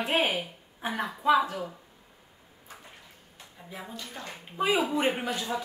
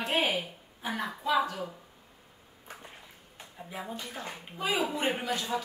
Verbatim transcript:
Che? Annacquato? Abbiamo girato prima. Ma io pure prima ci ho fatto